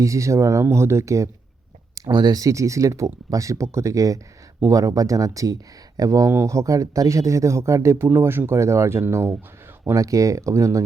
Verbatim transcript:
DC সাহেব আলম মহোদয়কে আমাদের সিটি সিলেটবাসীর পক্ষ থেকে মুবারকবাদ জানাচ্ছি এবং হকার তারই সাথে সাথে হকারদের পুনর্বাসন করে দেওয়ার জন্য ওনাকে অভিনন্দন